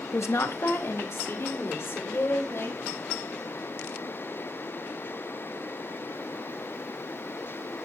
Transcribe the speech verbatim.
Was not that an exceedingly singular thing?